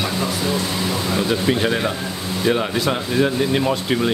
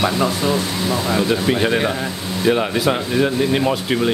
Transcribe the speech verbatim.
But not so, not uh, so just pinch like that. Yeah, lah. This one, this one need more stimulation.